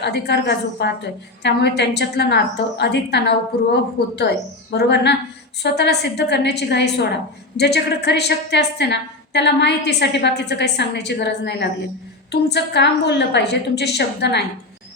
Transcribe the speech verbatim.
अधिकार गाजवू पाहतोय, त्यामुळे त्यांच्यातलं नातं अधिक तणावपूर्व होतंय, बरोबर ना. स्वतःला सिद्ध करण्याची घाई सोडा. ज्याच्याकडे खरी शक्ती असते ना त्याला माहितीसाठी बाकीचं काही सांगण्याची गरज नाही लागली. तुमचं काम बोललं पाहिजे, तुमचे शब्द नाही.